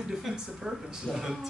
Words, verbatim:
defeats the purpose.